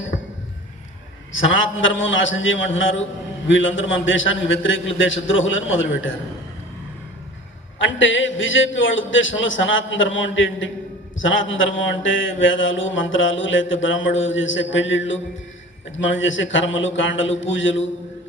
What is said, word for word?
సనాతన ధర్మం నాశనం చేయమంటున్నారు, వీళ్ళందరూ మన దేశానికి వ్యతిరేకులు, దేశద్రోహులను మొదలుపెట్టారు. అంటే బీజేపీ వాళ్ళ ఉద్దేశంలో సనాతన ధర్మం అంటే ఏంటి? సనాతన ధర్మం అంటే వేదాలు, మంత్రాలు, లేకపోతే బ్రాహ్మణుడు చేసే పెళ్ళిళ్ళు, మనం చేసే కర్మలు, కాండలు, పూజలు,